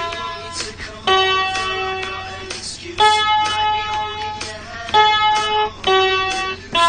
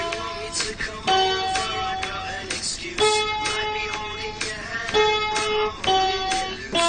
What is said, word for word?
(no speech)